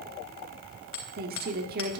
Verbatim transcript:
Thanks to the Curator